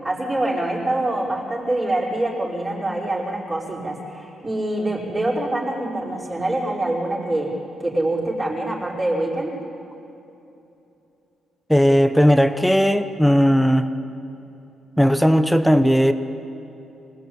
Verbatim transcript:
Así que bueno, he estado bastante divertida combinando ahí algunas cositas. ¿Y de, de otras bandas internacionales hay alguna que, que te guste también, aparte de Weeknd? Eh, pues mira que mm, me gusta mucho también